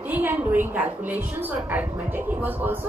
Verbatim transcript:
and doing calculations or arithmetic. He was also